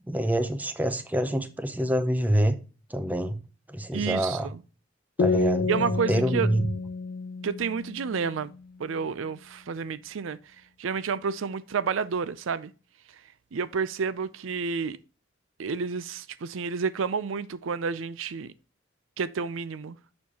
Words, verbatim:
E aí a gente esquece que a gente precisa viver também. Isso. Precisa, tá E é uma ligado? coisa Ter o que eu, mínimo. que eu tenho muito dilema por eu, eu fazer medicina. Geralmente é uma profissão muito trabalhadora, sabe? E eu percebo que eles, tipo assim, eles reclamam muito quando a gente quer ter o mínimo.